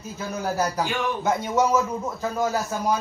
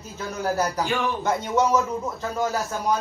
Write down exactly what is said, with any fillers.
Contohlah datang. Yo. Baknya orang duduk contohlah sama